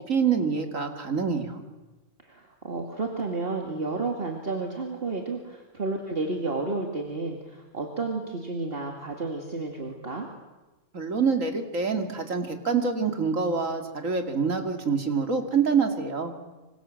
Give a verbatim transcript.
깊이 있는 이해가 가능해요. 어, 그렇다면 이 여러 관점을 찾고 해도 결론을 내리기 어려울 때는 어떤 기준이나 과정이 있으면 좋을까? 결론을 내릴 땐 가장 객관적인 근거와 자료의 맥락을 중심으로 판단하세요.